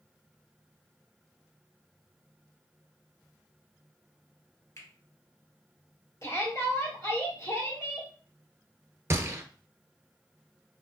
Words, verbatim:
ten dollars? Are you kidding me?